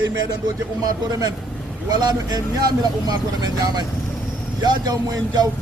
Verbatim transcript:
meɗen ɗo je ummatore men wala no en ñamira ummatore men ñamay ya jaw mo en jaw